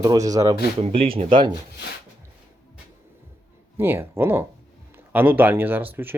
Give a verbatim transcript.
Дорозі зараз влупимо ближні, дальні. Ні, воно. А ну дальні зараз включи.